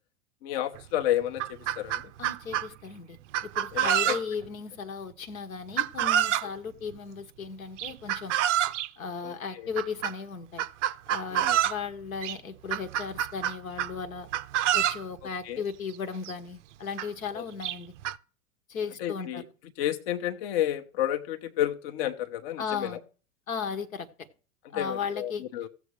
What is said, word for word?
మీ ఆఫీస్‌లో అలా ఏమన్నా చేపిస్తారండి? ఆ! చేపిస్తారండి. ఇప్పుడు ఎలా? ఫ్రైడే ఈవినింగ్స్ అలా వచ్చినా గానీ, కొన్నిసార్లు టీమ్ మెంబర్స్‌కేంటంటే కొంచెం ఆహ్, ఓకే. యాక్టివిటీస్ అనేవి ఉంటాయి. ఆహ్, హ్మ్. వాళ్ళ ఇప్పుడు హెచ్ఆర్స్ గాని, వాళ్ళు అలా వచ్చి ఒక ఓకే. యాక్టివిటీ ఇవ్వడం గానీ, అలాంటివి చాలా ఓకే. ఉన్నాయండి. అంటే చేస్తూ ఇవి, ఉంటారు. ఇవి చేస్తే ఏంటంటే ప్రొడక్టివిటీ పెరుగుతుంది అంటారు కదా! ఆ! నిజమేనా? ఆ! అది కరెక్టే. అంటే ఆహ్, మ వాళ్ళకి మీరు